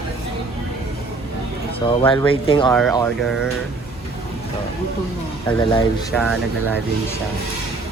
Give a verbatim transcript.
So, while waiting our order, so, nagla-live siya, nagla-live din siya.